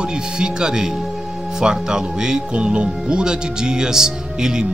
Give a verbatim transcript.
glorificarei, fartá-lo-ei com longura de dias e lhe